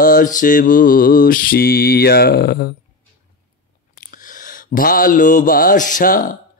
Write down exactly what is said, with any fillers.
পাশে বসিয়া। ভালোবাসা